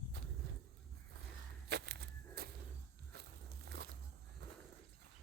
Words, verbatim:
(no speech)